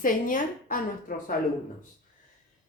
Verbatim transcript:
enseñar a nuestros alumnos.